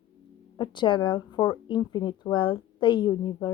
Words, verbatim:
a channel for infinite wealth, the universe.